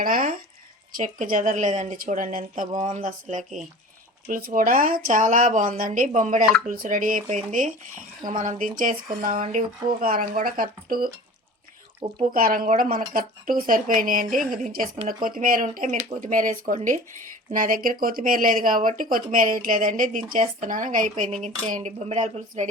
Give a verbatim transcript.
ఇక్కడ చెక్కు చెదరలేదండి, చూడండి ఎంత బాగుంది అసలుకి. పులుసు కూడా చాలా బాగుందండి. బొంబడాల పులుసు రెడీ అయిపోయింది. ఇంకా మనం దించేసుకుందామండి. ఉప్పు కారం కూడా కరెక్ట్ ఉప్పు కారం కూడా మనకు కరెక్ట్గా సరిపోయినాయండి. ఇంక దించేసుకుందాం. కొత్తిమీర ఉంటే మీరు కొత్తిమీర వేసుకోండి. నా దగ్గర కొత్తిమీర లేదు కాబట్టి కొత్తిమీర వేయట్లేదండి. దించేస్తున్నాను. ఇంక అయిపోయింది. దించేయండి. బొంబడాల పులుసు రెడీ.